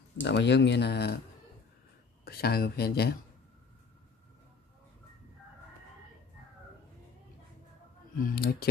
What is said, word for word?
đã bao giờ miền là sai người phèn chứ nói